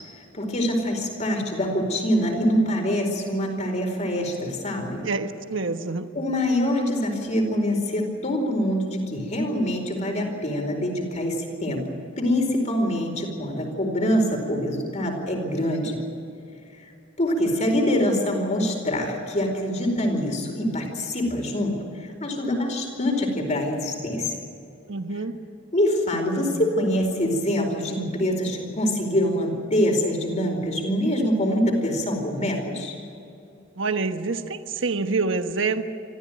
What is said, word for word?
Porque já faz parte da rotina e não parece uma tarefa extra, sabe? É isso mesmo. O maior desafio é convencer todo mundo de que realmente vale a pena dedicar esse tempo, principalmente quando a cobrança por resultado é grande. Porque se a liderança mostrar que acredita nisso e participa junto, ajuda bastante a quebrar a resistência. Uhum. Me fale, você conhece exemplos de empresas que conseguiram manter essas dinâmicas mesmo com muita pressão por metas? Olha, existem sim, viu? Exemplos